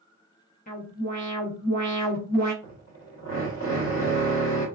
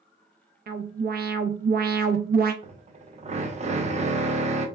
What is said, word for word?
Wow, wow, wow.